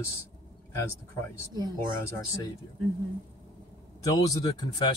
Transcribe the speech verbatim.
as the Christ, yes, or as our Savior. Mm-hmm. Those are the confessions